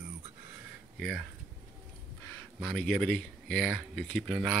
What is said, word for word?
Yeah. Mommy Gibbity, yeah, you're keeping an eye